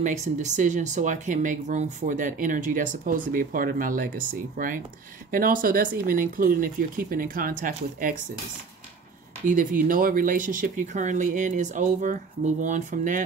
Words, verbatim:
make some decisions so I can make room for that energy that's supposed to be a part of my legacy, right? And also that's even including if you're keeping in contact with exes. Either if you know a relationship you're currently in is over, move on from that.